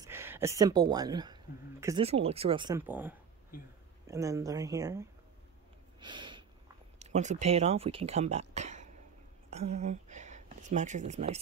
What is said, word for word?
a simple one. Because mm-hmm. this one looks real simple. Yeah. And then right here. Once we pay it off, we can come back. Uh, this mattress is nice.